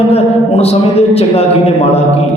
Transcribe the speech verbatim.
ਉਹਨੂੰ ਸਮਝਦੇ ਚੰਗਾ ਕੀ ਤੇ ਮਾੜਾ ਕੀ।